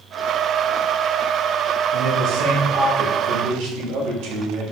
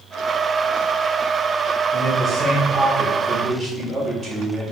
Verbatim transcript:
And in the same pocket for which the other two had